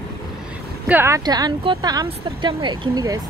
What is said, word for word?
Keadaan kota Amsterdam kayak gini guys.